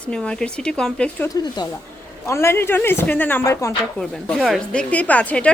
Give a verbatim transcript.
New market city complex চতুর্থ তলা। অনলাইনের জন্য স্ক্রিনে নাম্বার কন্ট্যাক্ট করবেন। ভিউয়ার্স দেখতেই পাচ্ছেন এটা